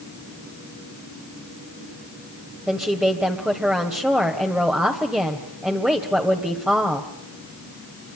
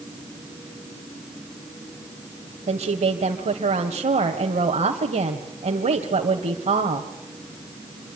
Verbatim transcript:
Then she bade them put her on shore and row off again, and wait what would befall.